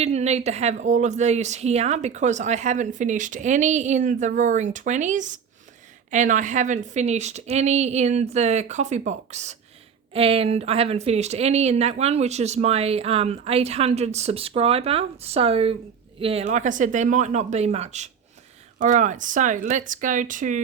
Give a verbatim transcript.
Didn't need to have all of these here because I haven't finished any in the Roaring Twenties and I haven't finished any in the coffee box. And I haven't finished any in that one, which is my um, eight hundred subscriber. So, yeah, like I said, there might not be much. All right, so let's go to